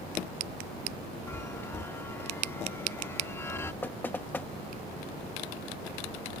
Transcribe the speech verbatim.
(no speech)